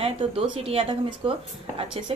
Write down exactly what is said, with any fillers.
है तो दो सीटी तक हम इसको अच्छे से